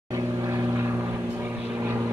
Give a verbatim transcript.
(no speech)